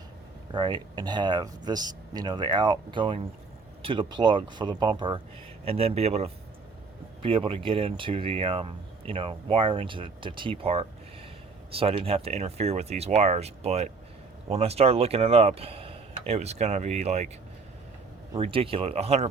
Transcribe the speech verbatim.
right, and have this, you know, the out going to the plug for the bumper, and then be able to be able to get into the um, you know, wire into the, the T part, so I didn't have to interfere with these wires. But when I started looking it up, it was gonna be like ridiculous, a hundred